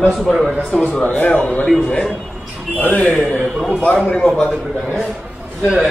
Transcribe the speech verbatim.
Super customers வராங்க அவங்க வடிவுங்க அது ரொம்ப பாரம்பரியமா பார்த்துட்டு இருக்காங்க.